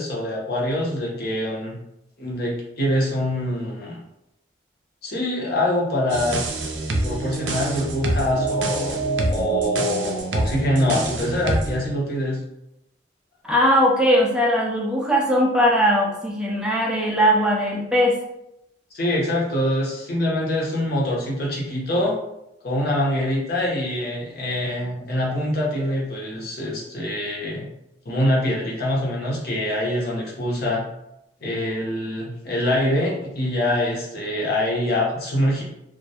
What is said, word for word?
o de acuarios, de que, mm, de que quieres un, sí, algo para proporcionar burbujas o, o oxígeno a tu pecera y así lo pides. Ah, ok, o sea, las burbujas son para oxigenar el agua del pez. Sí, exacto. Es- simplemente es un motorcito chiquito con una manguerita y eh, en la punta tiene pues este como una piedrita más o menos que ahí es donde expulsa el, el aire y ya este ahí ya sumergido